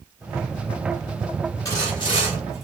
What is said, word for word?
(no speech)